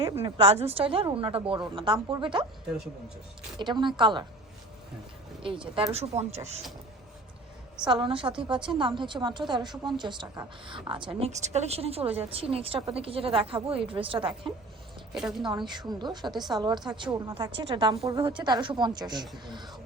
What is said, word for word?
মানে প্লাজো স্টাইলে আর ওড়নাটা বড় ওড়না। দাম পড়বে এটা তেরোশো পঞ্চাশ। এটা মনে হয় কালার, এই যে তেরোশো পঞ্চাশ। সালোনার সাথেই পাচ্ছেন, দাম থাকছে মাত্র তেরোশো পঞ্চাশ টাকা। আচ্ছা নেক্সট কালেকশনে চলে যাচ্ছি। নেক্সট আপনাদেরকে যেটা দেখাবো এই ড্রেসটা দেখেন, এটা কিন্তু অনেক সুন্দর, সাথে সালোয়ার থাকছে, ওড়না থাকছে। এটার দাম পড়বে হচ্ছে তেরোশো পঞ্চাশ।